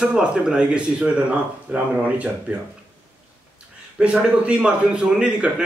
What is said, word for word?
सब वास्ते बनाई गई सी, सो एदा नाम राम रवानी चल पिया। फिर साढ़े को तीह मार्च नूं सोनी दी घटना